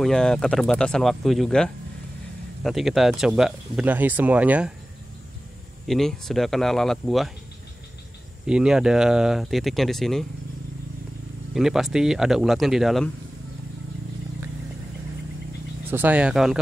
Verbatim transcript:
Punya keterbatasan waktu juga. Nanti kita coba benahi semuanya. Ini sudah kena lalat buah. Ini ada titiknya di sini. Ini pasti ada ulatnya di dalam. Susah ya kawan-kawan.